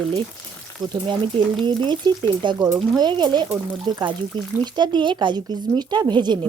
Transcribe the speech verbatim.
তেলে প্রথমে আমি তেল দিয়ে দিয়েছি। তেলটা গরম হয়ে গেলে ওর মধ্যে কাজু কিশমিশটা দিয়ে কাজু কিশমিশটা ভেজে নেব।